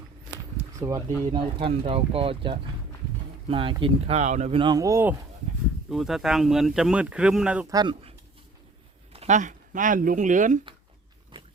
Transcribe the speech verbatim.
สวัสดีนะท่านเราก็จะมากินข้าวนะพี่น้องโอ้ดูท่าทางเหมือนจะมืดครึ้มนะทุกท่านนะมาลุงเหลือน